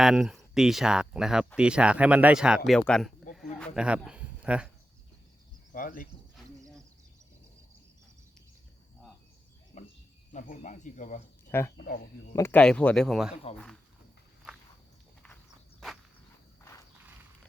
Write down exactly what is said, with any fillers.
การตีฉากนะครับตีฉากให้มันได้ฉากเดียวกันนะครับฮะฮะมันไก่พวดได้ผมว่า